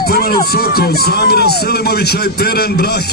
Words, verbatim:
Pevano Soko, Samira Selimovića i Peren Brah.